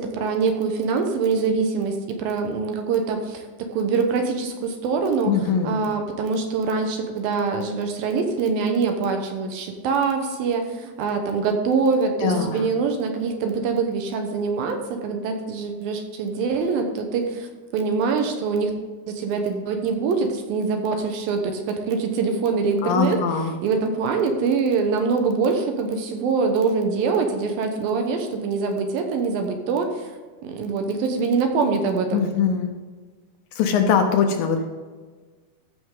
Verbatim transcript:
про некую финансовую независимость и про какую-то такую бюрократическую сторону, uh-huh. а, потому что раньше, когда живешь с родителями, они оплачивают счета все, а, там готовят, то yeah. есть тебе не нужно о каких-то бытовых вещах заниматься. Когда ты живешь отдельно, то ты понимаешь, что у них за тебя это делать не будет, если ты не заплатишь счет, то тебя отключат телефон или интернет, uh-huh. и в этом плане ты намного больше как бы всего должен делать и держать в голове, чтобы не забыть это, не забыть то, вот, никто тебе не напомнит об этом. Uh-huh. Слушай, да, точно, вот